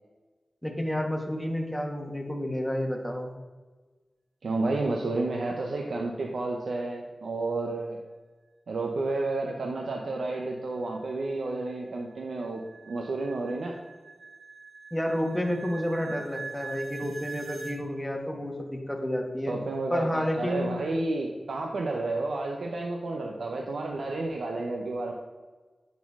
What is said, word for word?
लेकिन यार मसूरी में क्या घूमने को मिलेगा ये बताओ। क्यों भाई, मसूरी में है तो सही, कैंपटी फॉल्स है। और रोपवे वगैरह करना चाहते हो राइड, तो वहां पे भी हो रही है कैंपटी में, हो मसूरी में हो रही ना। यार रोपवे में तो मुझे बड़ा डर लगता है भाई कि रोपवे में अगर गिर उड़ गया तो वो सब दिक्कत हो जाती है। शॉपिंग पर वगैरह हाँ कर, अरे लेकिन भाई कहाँ पे डर रहे हो, आज के टाइम में कौन डरता है भाई, तुम्हारा डर ही निकालेंगे की बार।